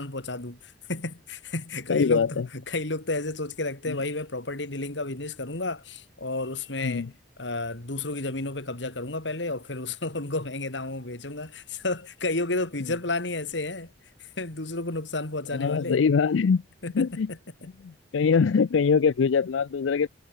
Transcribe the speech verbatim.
पहुंचा दूं। कई सही लोग बात है। तो कई लोग तो ऐसे सोच के रखते हैं भाई मैं प्रॉपर्टी डीलिंग का बिजनेस करूंगा और उसमें हम्म। अ, दूसरों की जमीनों पे कब्जा करूंगा पहले और फिर उस उनको महंगे दामों में बेचूंगा। So, कईयों के तो फ्यूचर हम्म। प्लान ही ऐसे हैं दूसरों को नुकसान पहुंचाने हाँ वाले। सही बात है। कईयों कईयों के फ्यूचर प्लान दूसरे के